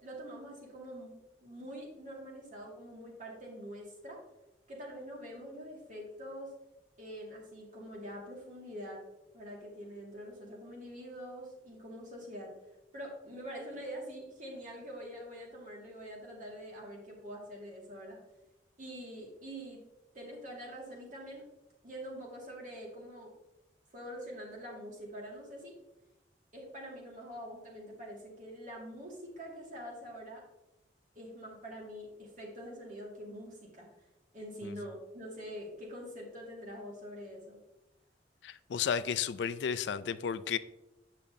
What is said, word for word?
lo tomamos así como muy normalizado, como muy parte nuestra, que tal vez no vemos los efectos en así como ya profundidad, ¿verdad?, que tiene dentro de nosotros como individuos y como sociedad. Pero me parece una idea así genial que voy a, voy a tomarlo y voy a tratar de a ver qué puedo hacer de eso, ¿verdad? Y, y tenés toda la razón. Y también yendo un poco sobre cómo fue evolucionando la música. Ahora no sé si es para mí nomás o a vos también te parece que la música que se hace ahora es más para mí efectos de sonido que música en sí. No, no sé qué concepto tendrás vos sobre eso. Vos sabés que es súper interesante porque